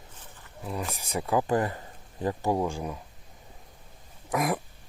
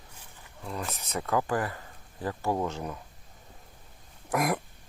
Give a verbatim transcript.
Ось все капає як положено.